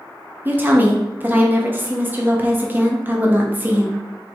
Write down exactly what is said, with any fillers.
You tell me that I am never to see Mister Lopez again, I will not see him.